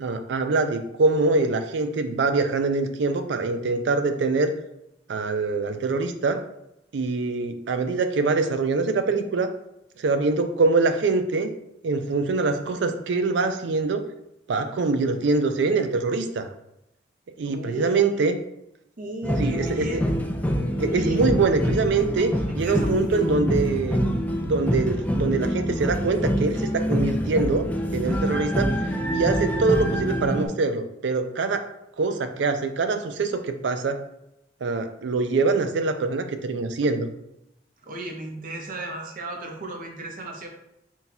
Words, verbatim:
ah, habla de cómo el agente va viajando en el tiempo para intentar detener al, al terrorista, y a medida que va desarrollándose la película, se va viendo cómo el agente, en función a las cosas que él va haciendo, va convirtiéndose en el terrorista. Y precisamente, sí, es, es, es muy bueno. Y precisamente llega un punto en donde, donde, donde la gente se da cuenta que él se está convirtiendo en el terrorista y hace todo lo posible para no serlo. Pero cada cosa que hace, cada suceso que pasa, uh, lo llevan a ser la persona que termina siendo. Oye, me interesa demasiado, te lo juro, me interesa demasiado.